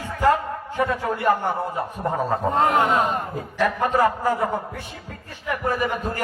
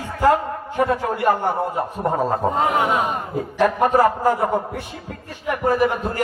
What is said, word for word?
স্থান সেটা হচ্ছে ওলি আল্লাহ রওজা। সুবহানাল্লাহ। একমাত্র আপনারা যখন বেশি বিতৃষ্ণায় পড়ে যাবেন দুনিয়া